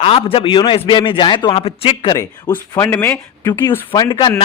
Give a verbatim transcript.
आप जब YONO SBI में जाएं तो वहां पे चेक करें उस फंड में, क्योंकि उस फंड का